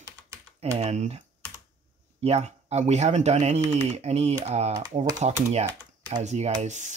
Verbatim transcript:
And yeah, uh, we haven't done any any uh, overclocking yet, as you guys